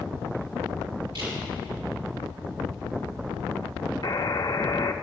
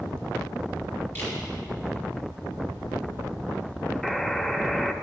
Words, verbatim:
(no speech)